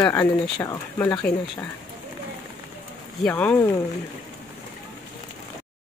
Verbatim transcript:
Ano na siya, oh. Malaki na siya. Yan.